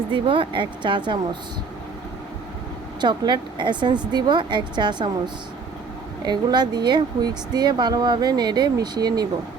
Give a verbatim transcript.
দিব এক চা চামচ, চকলেট এসেন্স দিব এক চা চামচ। এগুলা দিয়ে হুইস্ক দিয়ে ভালোভাবে নেড়ে মিশিয়ে নিব।